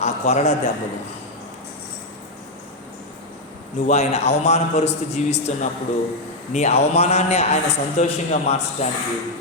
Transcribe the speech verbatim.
ఆ కొరడ దెబ్బలు, నువ్వు ఆయన అవమానపరుస్తూ జీవిస్తున్నప్పుడు నీ అవమానాన్ని ఆయన సంతోషంగా మార్చడానికి